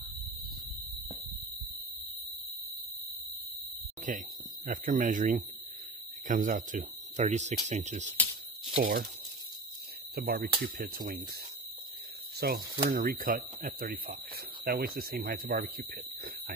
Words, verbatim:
Okay, after measuring, it comes out to thirty-six inches for the barbecue pit's wings. So we're going to recut at thirty-five. That way it's the same height as the barbecue pit. I